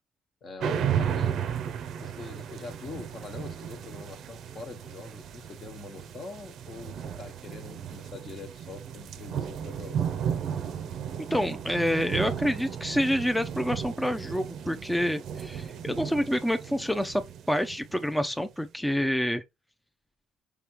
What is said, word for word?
É, você, você já viu, trabalhando assim, com programação fora de jogos, assim, você tem alguma noção? Ou você tá querendo começar direto só com Então, é, eu acredito que seja direto programação para jogo, porque eu não sei muito bem como é que funciona essa parte de programação, porque